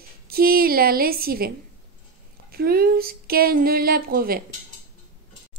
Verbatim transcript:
qui la lessivait plus qu'elle ne l'abreuvait.